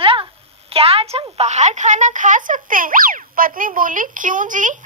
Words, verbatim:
क्या आज हम बाहर खाना खा सकते हैं? पत्नी बोली, क्यों जी?